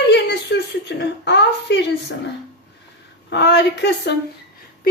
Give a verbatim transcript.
Her yerine sür sütünü. Aferin sana. Harikasın.